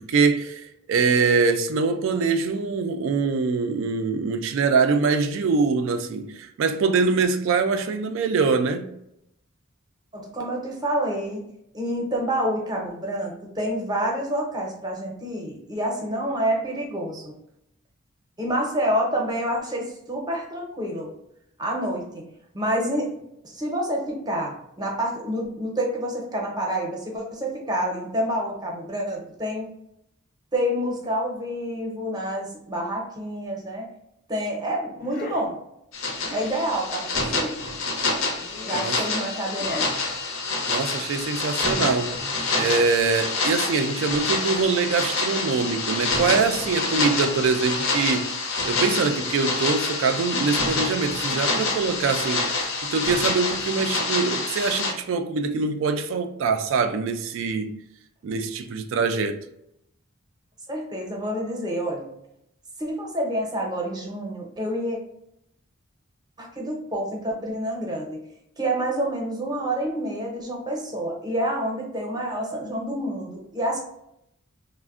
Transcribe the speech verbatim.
Porque, eh, senão eu planejo um um um itinerário mais diurno, assim. Mas podendo mesclar, eu acho ainda melhor, né. Pronto, como eu te falei, em Tambaú e Cabo Branco tem vários locais para a gente ir, e assim não é perigoso. Em Maceió também eu achei super tranquilo à noite. Mas em- se você ficar na parte, no, no tempo que você ficar na Paraíba, se você ficar ali em Tambaú, Cabo Branco, tem, tem música ao vivo nas barraquinhas, né? Tem, é muito bom. É ideal para você. Já que tem uma academia. Nossa, achei sensacional. Eh, e assim, a gente é muito do rolê gastronômico, né. Qual é, assim, a comida, por exemplo, que eu pensando aqui, porque eu tô focado nesse planejamento, assim, já pra colocar, assim, então eu queria saber um pouquinho mais, tipo, o que você acha que, tipo, é uma comida que não pode faltar, sabe, nesse nesse tipo de trajeto? Certeza, vou lhe dizer, olha, se você viesse agora em junho, eu ia Parque do Povo, em Campina Grande, que é mais ou menos uma hora e meia de João Pessoa, e é onde tem o maior São João do mundo. E as